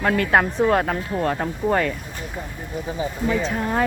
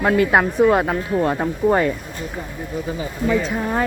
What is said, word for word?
มันมีตำซั่วตำถั่วตำกล้วยไม่ใช่